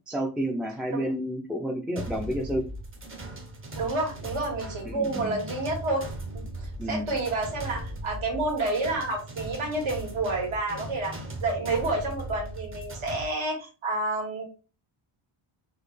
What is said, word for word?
sau khi mà hai đúng. bên phụ huynh ký hợp đồng với gia sư. Đúng rồi, đúng rồi, mình chỉ thu một lần duy nhất thôi. Sẽ ừ. tùy vào xem là à, cái môn đấy là học phí bao nhiêu tiền một buổi và có thể là dạy mấy buổi trong một tuần thì mình sẽ à,